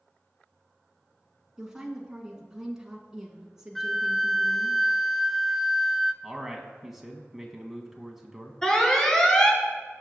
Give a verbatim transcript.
You'll find the party at the Pine Top Inn, said Jathan feebly. All right, he said, making a move towards the door.